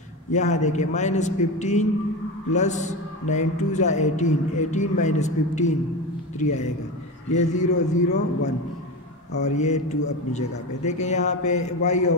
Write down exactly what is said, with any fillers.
यहाँ देखिए minus fifteen plus nine to जा eighteen, eighteen minus fifteen three आएगा, ये ज़ीरो ज़ीरो वन और ये टू अपनी जगह पे। देखें यहाँ पे वाई